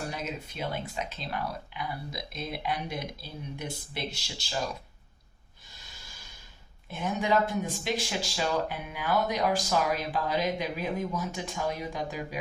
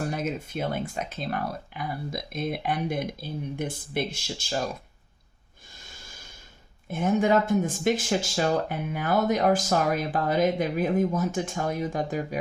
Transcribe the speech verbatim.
negative feelings that came out, and it ended in this big shit show. It ended up in this big shit show, and now they are sorry about it. They really want to tell you that they're very